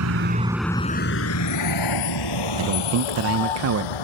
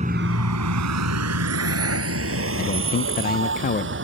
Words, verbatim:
I don't think that I'm a coward.